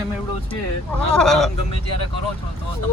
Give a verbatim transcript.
એમ એવડો છે ગમે ત્યારે કરો છો તો